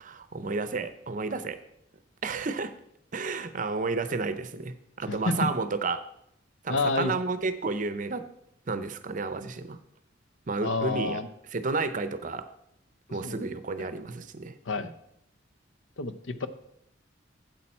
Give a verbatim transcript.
思い出せ、思い出せ。あ、思い出せないですね。あと、まあ、サーモンとか、多分ああ、いい。魚も結構有名だ、なんですかね、淡路島。まあ、う海や、あ瀬戸内海とかもうすぐ横にありますしね。あ、はい。多分、いっぱい